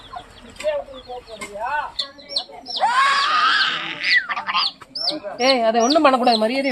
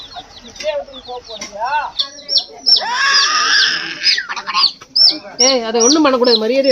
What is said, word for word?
ஏய் அதை ஒண்ணும் பண்ணக்கூடாது, மரியாதை